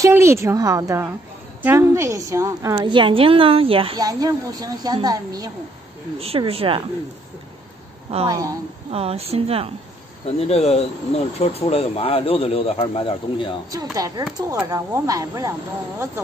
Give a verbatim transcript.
听力挺好的，听力行。嗯，眼睛呢也。眼睛不行，现在迷糊。嗯、是不是？嗯。哦哦，心脏。那您这个弄车出来干嘛呀？溜达溜达还是买点东西啊？就在这儿坐着，我买不了东西，我走。